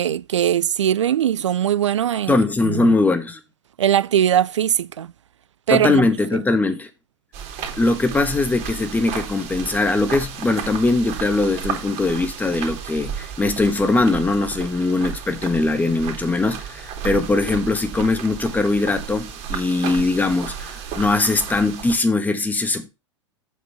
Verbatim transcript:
eh, que sirven y son muy buenos en, Son, son, son muy buenos. en la actividad física. Pero no, Totalmente, totalmente. Lo que pasa es de que se tiene que compensar a lo que es, bueno, también yo te hablo desde un punto de vista de lo que me estoy informando, ¿no? No soy ningún experto en el área, ni mucho menos, pero por ejemplo, si comes mucho carbohidrato y digamos, no haces tantísimo ejercicio, se